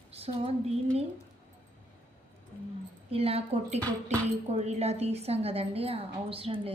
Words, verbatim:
So దీన్ని ఇలా కొట్టి కొట్టి ఇలా తీస్తాం కదండి, అవసరం లేదు.